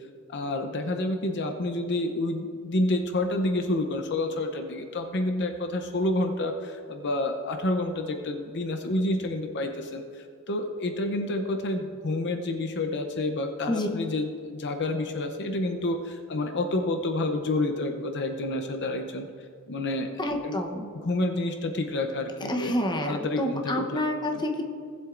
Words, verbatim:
আর দেখা যাবে কি যে আপনি যদি ওই দিনটাই ছয় টার দিকে শুরু করেন, সকাল ছয় টার দিকে, তো আপনি কিন্তু এক কথায় ষোলো ঘন্টা বা আঠারো ঘন্টা যে একটা দিন আছে, ওই জিনিসটা কিন্তু পাইতেছেন। তো এটা কিন্তু এক কথায় ঘুমের যে বিষয়টা আছে বা জি। তাড়াতাড়ি যে জাগার বিষয় আছে, এটা কিন্তু আ মানে ওতপ্রোতভাবে জড়িত এক কথায় একজনের সাথে আরেকজন। মানে এ একদম। ঘুমের জিনিসটা ঠিক রাখা আরকি, অ্যা যে হ্যাঁ, তাড়াতাড়ি তো ঘুম থেকে ওঠা। আপনার কাছে কি